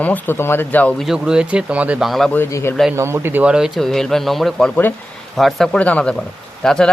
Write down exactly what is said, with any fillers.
সমস্ত তোমাদের যা অভিযোগ রয়েছে তোমাদের বাংলা বইয়ে যে হেল্পলাইন নম্বরটি দেওয়া রয়েছে ওই হেল্পলাইন নম্বরে কল করে হোয়াটসঅ্যাপ করে জানাতে পারো। তাছাড়া